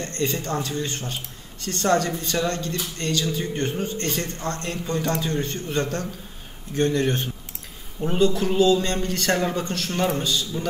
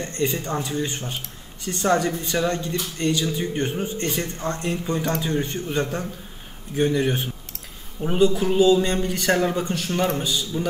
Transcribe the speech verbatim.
Asset antivirüs var. Siz sadece bilgisayara gidip agent'ı yüklüyorsunuz. Asset endpoint antivirüsü uzaktan gönderiyorsunuz. Onu da kurulu olmayan bilgisayarlar bakın şunlarmış. Bunlar